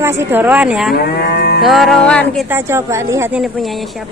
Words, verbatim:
Masih doroan ya, doroan. Kita coba lihat ini punyanya siapa.